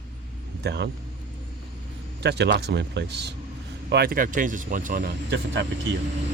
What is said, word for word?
down. That just locks them in place. Oh, I think I've changed this once on a different type of Kia.